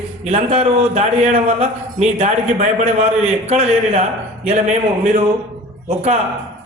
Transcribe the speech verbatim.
వీళ్ళందరూ దాడి చేయడం వల్ల మీ దాడికి భయపడే వారు ఎక్కడ లేరుగా ఇలా మేము మీరు ఒక్క